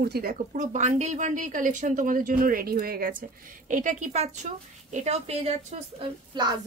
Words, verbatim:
কুর্তি দেখো পুরো bundle bundle collection তোমাদের জন্য রেডি হয়ে গেছে। এটা কি পাচ্ছ, এটাও পেয়ে যাচ্ছ প্লাজো।